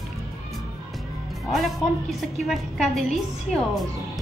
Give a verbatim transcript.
Olha como que isso aqui vai ficar delicioso.